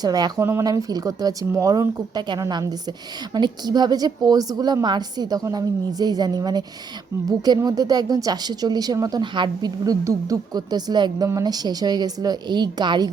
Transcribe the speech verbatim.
চলো এখনও মানে আমি ফিল করতে পারছি মরণ কূপটা কেন নাম দিছে, মানে কিভাবে যে পোস্টগুলো মারছি তখন আমি নিজেই জানি, মানে বুকের মধ্যে তো একদম চারশো চল্লিশের মতন হার্টবিটগুলো দুব দুব করতেছিলো, একদম মানে শেষ হয়ে গেছিলো। এই গাড়ি